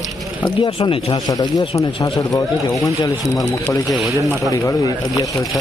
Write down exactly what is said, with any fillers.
અગિયારસો ને છાસઠ અગિયારસો ને છાસઠ ભાવ છે. ઓગણચાલીસ નંબર મગફળી છે. વજનમાં થોડી હળવી અગિયારસો